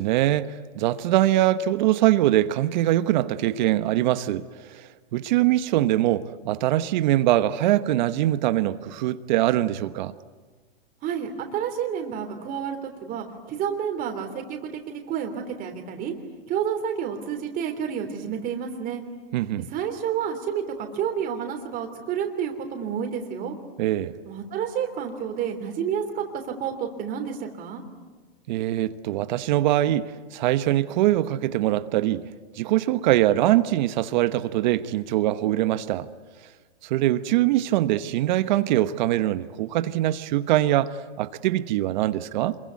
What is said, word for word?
ね。雑談や共同作業で関係が良くなった経験あります。宇宙ミッションでも新しいメンバーが早く馴染むための工夫ってあるんでしょうか？はい、新しいメンバーが加わるときは既存メンバーが積極的に声をかけてあげたり、共同作業を通じて距離を縮めていますね。うんうん。最初は趣味とか興味を話す場を作るっていうことも多いですよ。ええ新しい環境で馴染みやすかったサポートって何でしたか？えーっと、私の場合、最初に声をかけてもらったり、自己紹介やランチに誘われたことで緊張がほぐれました。それで宇宙ミッションで信頼関係を深めるのに効果的な習慣やアクティビティは何ですか？